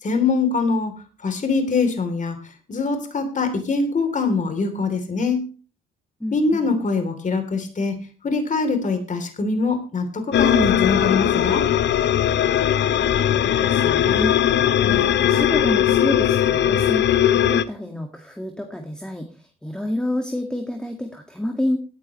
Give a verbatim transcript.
専門家のファシリテーションや図を使った意見交換も有効ですね。みんなうんうん。の声を記録して振り返るといった仕組みも納得感につながりますよ。そうですね。えー都市部での整理する選挙区分けの工夫とかデザイン、いろいろ教えていただいてとても勉